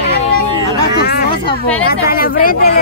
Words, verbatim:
Hasta la frente.